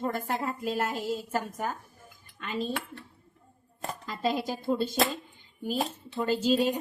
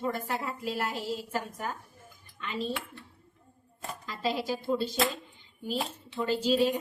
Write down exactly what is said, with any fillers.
थोडासा घातलेला आहे, एक चमचा. आणि आता ह्याच्यात थोडेसे मी थोडे जिरे